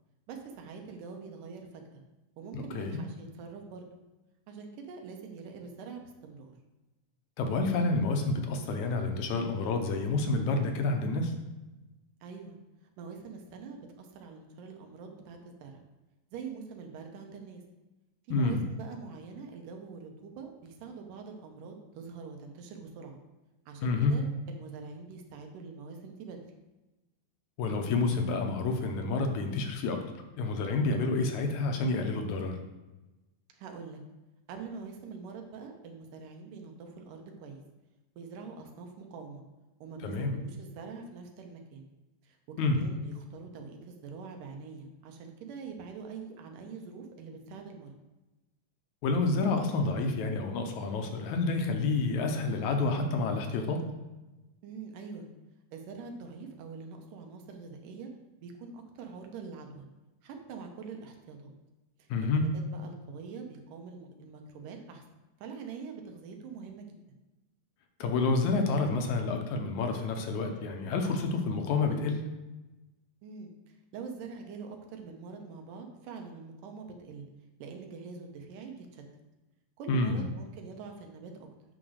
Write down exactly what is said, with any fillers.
بس ساعات الجو بيتغير فجأة وممكن ما أوكي. يلحقش يتصرف برضه. عشان كده لازم يراقب الزرع باستمرار. طب وهل فعلًا المواسم بتأثّر يعني على انتشار الأمراض زي موسم البرد كده عند الناس؟ أيوة، مواسم السنة بتأثر على انتشار الأمراض بتاعة الزرع زي موسم البرد عند الناس. في مواسم إمم، بقى معينة الجو والرطوبة بيساعدوا بعض الأمراض تظهر وتنتشر بسرعة. عشان كده اهم. المزارعين بيستعدوا للمواسم دي بدري. ولو في موسم بقى معروف إن المرض بينتشر فيه أكتر، المزارعين بيعملوا إيه ساعتها عشان يقللوا الضرر؟ هقولك، قبل مواسم المرض بقى المزارعين بينضفوا الأرض كويس ويزرعوا أصناف مقاومة، وما تمام. بيزودوش الزرع في نفس المكان. وكمان إمم. بيختاروا توقيت الزراعة بعناية عشان كده يبعدوا أي عن أي ظروف اللي بتساعد المرض. ولو الزرع أصلًا ضعيف يعني أو ناقصه عناصر، هل ده يخلّيه أسهل للعدوى حتى مع الاحتياطات؟ امم أيوه، الزرع الضعيف أو اللي ناقصه عناصر غذائية بيكون أكتر عرضة للعدوى حتى مع كل الاحتياطات. النباتات اهم. بقى القوية بيقاوم الم- الميكروبات أحسن، فالعناية بتغذيته مهمة جدا. طب ولو الزرع اتعرض مثلًا لأكتر من مرض في نفس الوقت يعني، هل فرصته في المقاومة بتقل؟ امم لو الزرع جاله أكتر من مرض مع بعض فعلا المقاومة بتقل، لأن جهازه الدفاعي بيتشتت. كل مرض إمم. ممكن يضعف النبات أكتر.